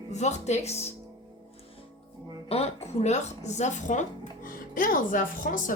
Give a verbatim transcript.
Vortex en couleur Zafran. Et un Zafran, ça